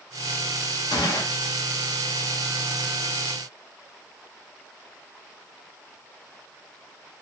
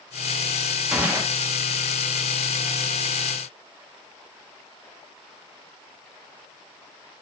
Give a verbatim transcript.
(no speech)